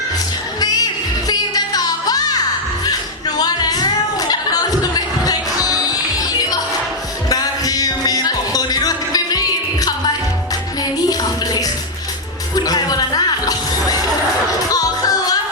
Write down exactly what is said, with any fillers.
ฟิล์มฟิล์มจะตอบว่าหนูว่าแล้วเราจะเป็นตะกี้นาทีมีของตัวนี้ด้วยฟิล์มได้ยินคำใบ้แมนี่เอาไปเลยคุณไกโบราน่าเหรอ